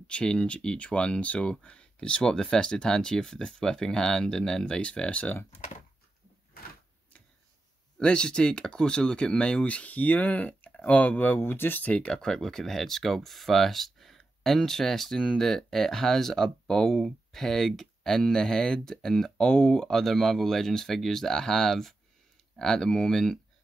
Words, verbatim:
change each one. So you can swap the fisted hand here for the flipping hand, and then vice versa. Let's just take a closer look at Miles here. Oh, well, we'll just take a quick look at the head sculpt first. Interesting that it has a ball peg in the head, and all other Marvel Legends figures that I have at the moment